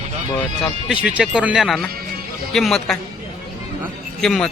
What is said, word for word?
बरं चाल पिशवी चेक करून देणार ना किंमत काय किंमत